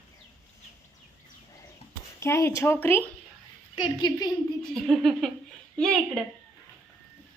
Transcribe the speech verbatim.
क्या है छोकरी कडकी पिंतीची ये इकडं